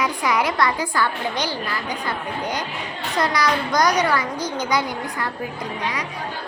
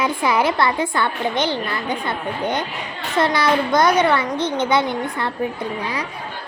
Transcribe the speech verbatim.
Sir சாரை பார்த்து சாப்பிடவே இல்லை, நான் தான் சாப்பிட்டது. ஸோ நான் ஒரு பர்கர் வாங்கி இங்கே தான் நின்று சாப்பிட்டுட்டு இருந்தேன்.